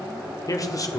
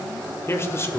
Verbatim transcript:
Here's the score.